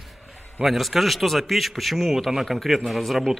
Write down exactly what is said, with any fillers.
Ваня, расскажи, что за печь, почему вот она конкретно разработана